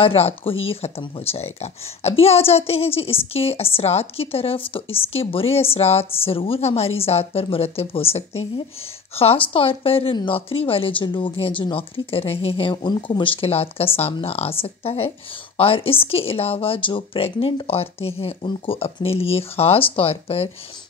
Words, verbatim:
और रात को ही ये ख़त्म हो जाएगा। अभी आ जाते हैं जी इसके असरात की तरफ। तो इसके बुरे असरात ज़रूर हमारी ज़ात पर मुरतब हो सकते हैं। ख़ास तौर पर नौकरी वाले जो लोग हैं, जो नौकरी कर रहे हैं, उनको मुश्किलात का सामना आ सकता है। और इसके अलावा जो प्रेग्नेंट औरतें हैं उनको अपने लिए ख़ास तौर पर